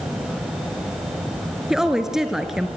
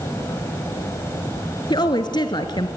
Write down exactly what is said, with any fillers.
He always did like him.